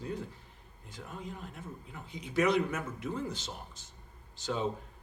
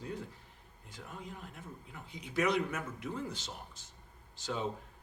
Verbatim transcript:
music. And he said, oh, you know, I never, you know, he, he barely remembered doing the songs. So